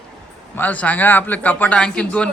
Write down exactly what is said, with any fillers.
मला सांगा आपलं कपाट आणखीन दोन